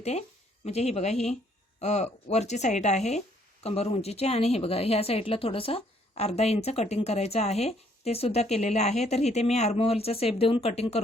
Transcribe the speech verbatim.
ते म्हणजे ही बघा ही वरची साईड आहे कंबर उंचीची आणि हे बघा ह्या साईडला थोडंसं अर्धा इंच कटिंग करायचं आहे, ते सुद्धा केलेलं आहे. तर इथे मी आर्महोलचा शेप देऊन कटिंग करून